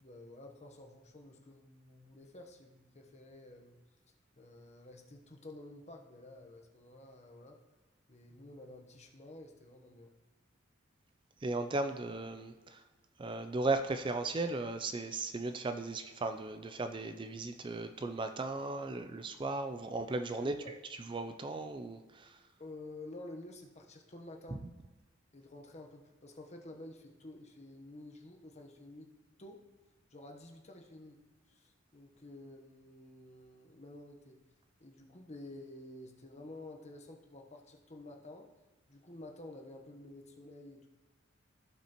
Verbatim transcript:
Bah, voilà, après, c'est en fonction de ce que vous voulez faire. Si vous préférez euh, euh, rester tout le temps dans le même parc, ben là, euh, à ce moment-là, euh, voilà. Mais nous, on avait un petit chemin et c'était vraiment bien. Et en termes de, euh, d'horaire préférentiel, euh, c'est, c'est mieux de faire des, excu- enfin, de, de faire des, des visites euh, tôt le matin, le, le soir, ou en pleine journée, tu, tu vois autant ou... Euh, non, le mieux, c'est de partir tôt le matin et de rentrer un peu plus. Parce qu'en fait, là-bas, il fait tôt, il fait nuit jour, enfin, il fait nuit tôt. Genre à dix-huit heures il fait nuit. Donc, euh, même en été. Et du coup, ben, c'était vraiment intéressant de pouvoir partir tôt le matin. Du coup, le matin, on avait un peu le lever de soleil et tout.